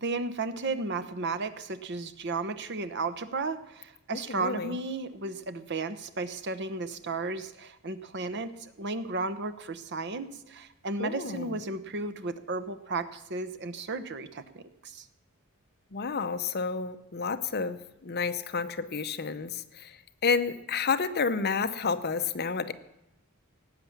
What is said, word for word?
They invented mathematics such as geometry and algebra. Oh, really? Astronomy was advanced by studying the stars and planets, laying groundwork for science, and medicine Cool. was improved with herbal practices and surgery techniques. Wow. So lots of nice contributions. And how did their math help us nowadays?